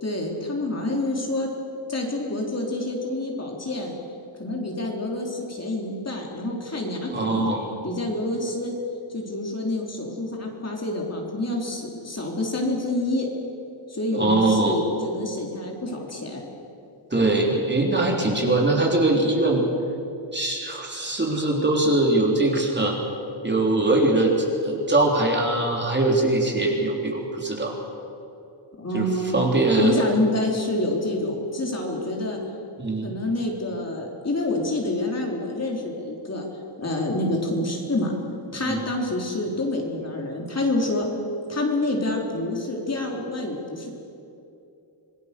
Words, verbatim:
对，他们好像是说在中国做这些中医保健，可能比在俄罗斯便宜一半，然后看牙可能比在俄罗斯，就比如说那种手术花花费的话，可能要少个三分之一，所以是就能省下来不少钱。对，哎，那还挺奇怪。那他这个医院是是不是都是有这个有俄语的招牌啊？还有这些有没有？不知道。就是方便。我想应该是有这种，至少我觉得可能那个，嗯、因为我记得原来我认识的一个呃那个同事嘛，他当时是东北那边人，他就说他们那边不是第二外语不是